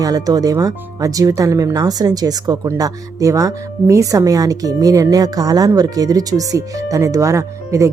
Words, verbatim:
నిర్ణయాలతో దేవా మా జీవితాలను మేము నాశనం చేసుకోకుండా దేవా మీ సమయానికి మీ నిర్ణయ కాలాన్ని వరకు ఎదురు చూసి దాని ద్వారా మీ దగ్గర